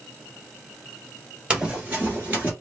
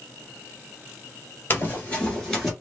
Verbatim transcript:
(no speech)